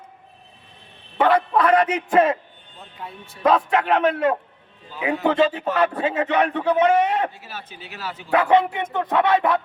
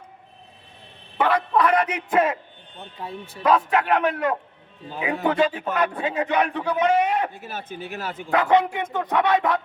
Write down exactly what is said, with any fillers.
বাঁধ পাহারা দিচ্ছে দশটা গ্রামের লোক, কিন্তু যদি বাঁধ ভেঙে জল ঢুকে পড়ে তখন কিন্তু সবাই ভাব